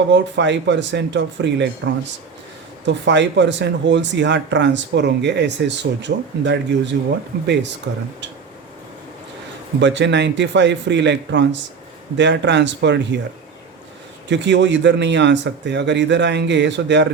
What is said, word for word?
About five percent of free electrons, तो five percent holes यहाँ transfer होंगे, ऐसे सोचो, that gives you what, base current. बचे ninety five free electrons, they are transferred here, क्योंकि वो इधर नहीं आ सकते. अगर इधर आएंगे सो दे आर